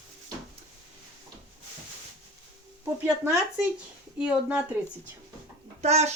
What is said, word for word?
По п'ятнадцять і одна тридцять. Та